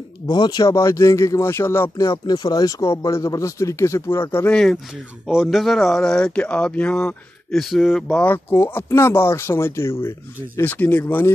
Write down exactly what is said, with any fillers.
बहुत शाबाश देंगे कि माशाल्लाह अपने अपने फ़राइज़ को आप बड़े ज़बरदस्त तरीके से पूरा कर रहे हैं। जी जी। और नज़र आ रहा है कि आप यहाँ इस बाग को अपना बाग समझते हुए जी जी। इसकी निगरानी